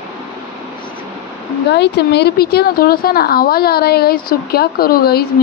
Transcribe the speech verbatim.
Guys मेरे पीछे ना थोड़ा सा ना आवाज़ आ रहा है गाइस, तो क्या करूँ गाइस।